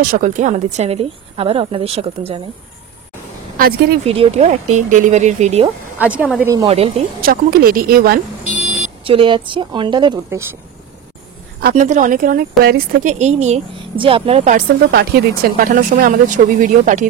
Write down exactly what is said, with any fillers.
সকলকে আমাদের চ্যানেলে আবার আপনাদের স্বাগতম জানাই। আজকের এই ভিডিওটিও একটি ডেলিভারির ভিডিও। আজকে আমাদের এই মডেলটি চকমকি লেডি এ ওয়ান চলে যাচ্ছে অন্ডালের উদ্দেশ্যে। আপনাদের অনেকের অনেক কোয়ারিজ থেকে এই নিয়ে যে আপনারা পার্সেল তো পাঠিয়ে দিচ্ছেন, পাঠানোর সময় আমাদের ছবি ভিডিও পাঠিয়ে